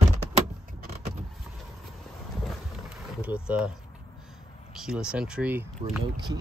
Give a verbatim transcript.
Comes with a keyless entry remote key.